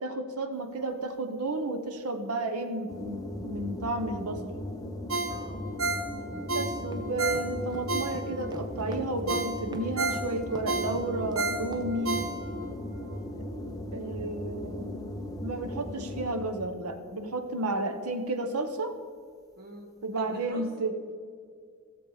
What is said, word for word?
تاخد صدمة كده وتاخد لون وتشرب بقى ايه من طعم البصل. بس وطماطمايه كده تقطعيها وبرضه ترميها شوية ورق لورا رومي. آه، ما بنحطش فيها جزر، لا بنحط معلقتين كده صلصة مم. وبعدين